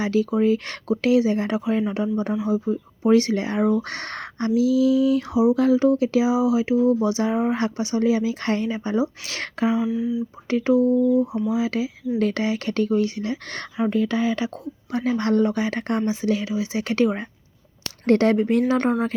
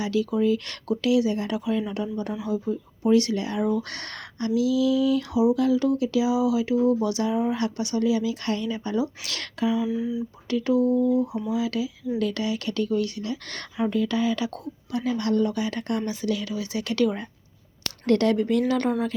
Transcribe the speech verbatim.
আদি কৰি গোটেই জেগাডোখৰে নদন বদন হৈ পৰিছিলে। আৰু আমি সৰুকালটো কেতিয়াও হয়তো বজাৰৰ শাক পাচলি আমি খায়েই নাপালোঁ, কাৰণ প্ৰতিটো সময়তে দেউতাই খেতি কৰিছিলে। আৰু দেউতাৰ এটা খুব মানে ভাল লগা এটা কাম আছিলে, সেইটো হৈছে খেতি কৰা। দেউতাই বিভিন্ন ধৰণৰ